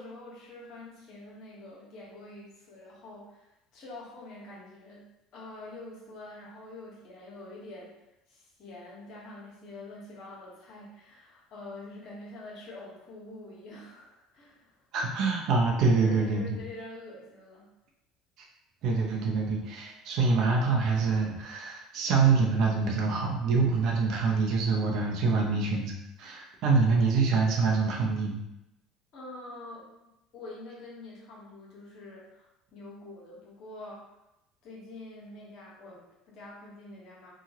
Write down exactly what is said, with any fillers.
时候吃番茄的那个点过一次，然后吃到后面感觉呃又酸，然后又甜，又有一点咸，加上那些乱七八糟的菜，呃，就是感觉像在吃呕吐物一样，啊，对对对对对。有点有点恶心了。对对对对对对，所以麻辣烫还是香一点的那种比较好，牛骨那种汤底就是我的最完美选择。那你呢？你最喜欢吃哪种汤底？嗯，我应该跟你也差不多，就是牛骨的。不过最近那家我家附近那家麻